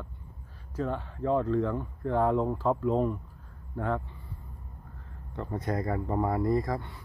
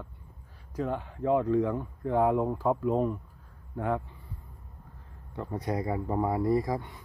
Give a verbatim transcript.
ที่ละยอดเหลืองเวลาลงท็อปลงนะครับก็มาแชร์กันประมาณนี้ครับ